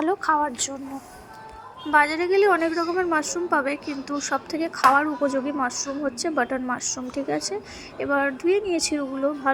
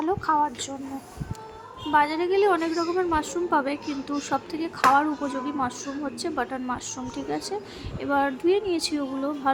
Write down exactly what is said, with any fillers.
ভালো খাওয়ার জন্য। বাজারে গেলে অনেক রকমের মাশরুম পাবে, কিন্তু সব থেকে খাওয়ার উপযোগী মাশরুম হচ্ছে বাটন মাশরুম। ঠিক আছে, এবার ধুয়ে নিয়েছি ওগুলো ভালো